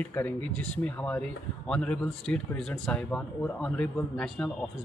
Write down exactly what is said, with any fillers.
करेंगे जिसमें हमारे ऑनरेबल स्टेट प्रेसिडेंट साहिबान और ऑनरेबल नेशनल ऑफिस